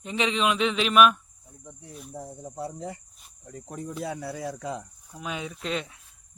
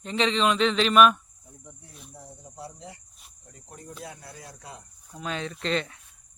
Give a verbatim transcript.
எங்கே இருக்குது உங்களுக்கு தெரியுமா? களிப்பருத்தி இந்த இதில் பாருங்கள், அப்படி கொடி கொடியாக நிறையா இருக்கா? ஆமாம் இருக்குது.